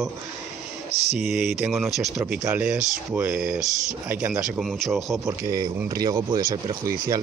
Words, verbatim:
Si tengo noches tropicales, pues hay que andarse con mucho ojo porque un riego puede ser perjudicial.